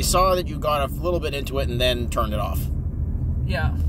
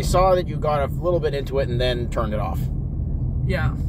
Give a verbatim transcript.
I saw that you got a little bit into it and then turned it off. Yeah.